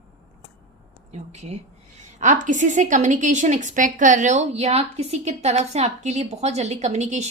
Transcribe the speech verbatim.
Okay okay. आप किसी से कम्युनिकेशन एक्सपेक्ट कर रहे हो या किसी की तरफ से आपके लिए बहुत जल्दी कम्युनिकेशन